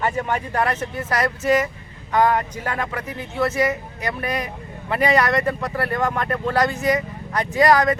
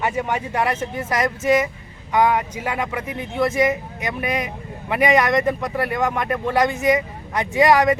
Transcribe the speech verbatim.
આજે માજી ધારાસભ્ય સાહેબ છે, આ જિલ્લાના પ્રતિનિધિઓ છે, એમને મને આવેદનપત્ર લેવા માટે બોલાવી છે. આ જે આવેદન